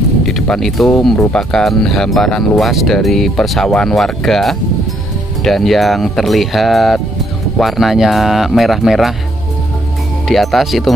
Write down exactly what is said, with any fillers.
Di depan itu merupakan hamparan luas dari persawahan warga, dan yang terlihat warnanya merah-merah di atas itu